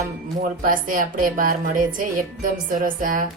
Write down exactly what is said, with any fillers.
Mall પાસે આપણે બહાર મળે છે. એકદમ સરસ આ